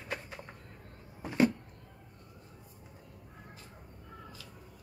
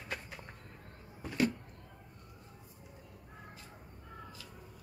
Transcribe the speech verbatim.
(no speech)